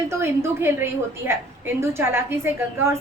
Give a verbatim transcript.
तो इंदु खेल रही होती है। इंदु चालाकी से गंगा और